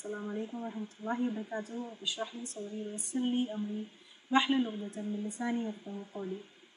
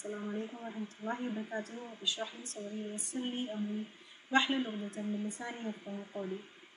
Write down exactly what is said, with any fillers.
السلام عليكم ورحمة الله وبركاته. رب اشرح لي صدري ويسر لي أمري واحلل عقدة من لساني يفقهوا قولي.